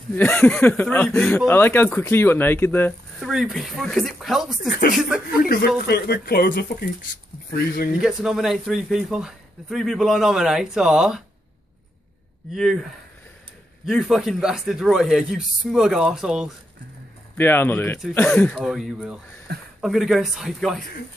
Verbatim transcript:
Three people. I like how quickly you got naked there. Three people, because it helps to stick the fucking clothes. The, the clothes are fucking freezing. You get to nominate three people. The three people I nominate are you, you fucking bastards right here, you smug arseholes. Yeah, I'm not doing it. Oh, you will. I'm gonna go inside, guys.